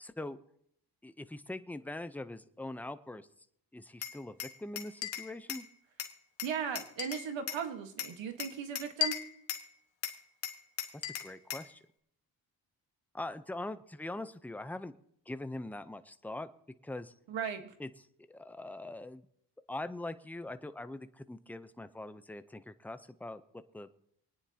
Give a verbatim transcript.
So if he's taking advantage of his own outbursts, is he still a victim in this situation? Yeah, and this is what puzzles me. Do you think he's a victim? That's a great question. Uh, to, to be honest with you, I haven't given him that much thought because right. it's. Uh, I'm like you. I don't. I really couldn't give, as my father would say, a tinker cuss about what the